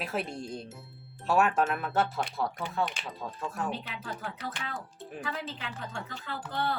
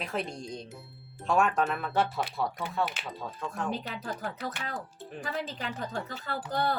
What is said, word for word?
ไม่ค่อยดีเองเพราะว่าตอนนั้นมันก็ถอดถอดเข้าเข้าถอดถอดเข้าเข้ามีการถอดถอดเข้าเข้าถ้าไม่มีการถอดถอดเข้าเข้าก็